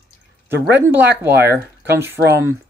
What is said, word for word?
The red and black wire comes from